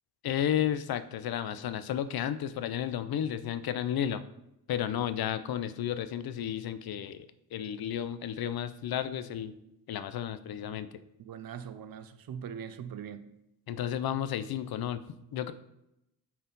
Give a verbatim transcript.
Exacto, es el Amazonas, solo que antes, por allá en el dos mil, decían que era el Nilo, pero no, ya con estudios recientes sí dicen que el río, el río más largo es el, el Amazonas, precisamente. Buenazo, buenazo. Súper bien, súper bien. Entonces vamos seis cinco, ¿no? Yo, cre-